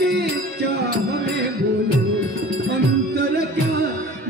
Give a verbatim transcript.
चाह में बोलो अंतर क्या